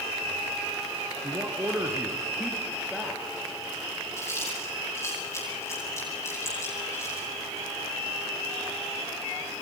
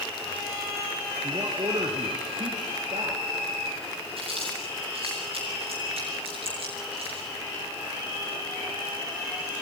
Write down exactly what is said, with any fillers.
You want order here. Keep back.